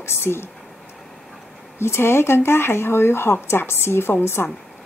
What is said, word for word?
事，而且更加係去學習侍奉神，